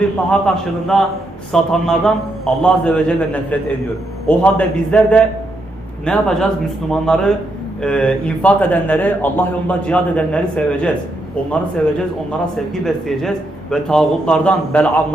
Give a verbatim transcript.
bir paha karşılığında satanlardan Allah Azze ve Celle nefret ediyor. O halde bizler de ne yapacağız? Müslümanları, e, infak edenleri, Allah yolunda cihad edenleri seveceğiz. Onları seveceğiz, onlara sevgi besleyeceğiz ve tağutlardan, Bel'amlardan